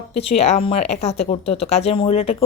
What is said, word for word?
কিছুই আমার একা হাতে করতে হতো, কাজের মহিলাটাকে